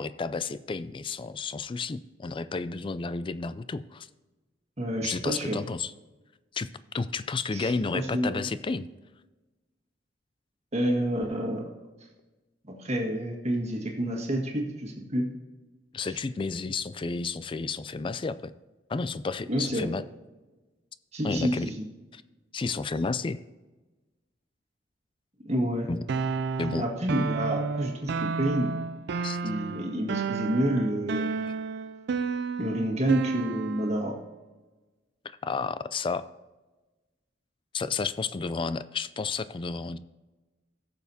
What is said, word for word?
aurait tabassé Pain, mais sans, sans souci. On n'aurait pas eu besoin de l'arrivée de Naruto. Euh, je Je sais suis pas pas ce que tu en sûr. penses. Tu, donc tu penses que Guy Je n'aurait pense pas que tabassé Pain? euh, après, ils étaient qu'on a sept huit je sais plus. sept huit, mais ils se sont fait, ils sont fait, ils sont fait masser après. Ah non, ils sont pas fait, ils Oui, sont c'est fait vrai. masser. Non, Si, il y en a si, si, quelques. si. Si, ils sont fait masser. Ouais. Mais Et bon, après, mais après, je trouve que Payne, il, il maîtrisait mieux le, le Rinnegan que Madara. ah, ça, ça, ça, je pense qu'on devrait en, je pense ça qu'on devrait en